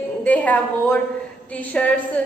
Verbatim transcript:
They have wore t-shirts